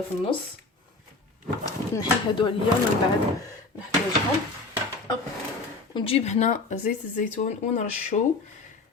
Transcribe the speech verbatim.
في النص. نحي هادو عليا ومن بعد نحتاجهم. ونجيب هنا زيت الزيتون ونرشو